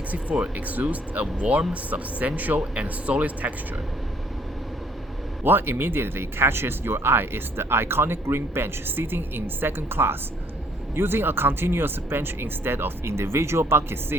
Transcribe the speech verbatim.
sixty-four exudes a warm, substantial, and solid texture. What immediately catches your eye is the iconic green bench sitting in second class. Using a continuous bench instead of individual bucket seats